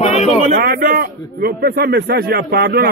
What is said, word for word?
Pardon, pardon, le pesa message ya pardon.